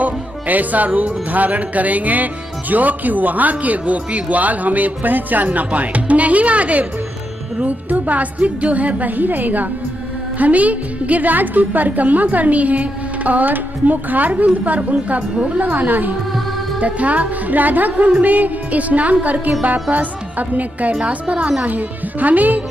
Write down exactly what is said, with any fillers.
ऐसा रूप धारण करेंगे जो कि वहाँ के गोपी ग्वाल हमें पहचान न पाए। नहीं महादेव, रूप तो वास्तविक जो है वही रहेगा। हमें गिरिराज की परिक्रमा करनी है और मुखारविंद पर उनका भोग लगाना है तथा राधा कुंड में स्नान करके वापस अपने कैलाश पर आना है। हमें